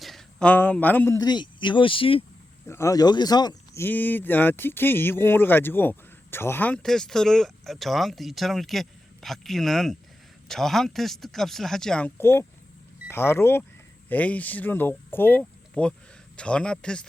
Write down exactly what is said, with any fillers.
어, 많은 분들이 이것이 어, 여기서 이 어, 티케이 이백을 가지고 저항 테스트를 저항 이처럼 이렇게 바뀌는 저항 테스트 값을 하지 않고 바로 에이씨로 놓고 뭐 전압 테스트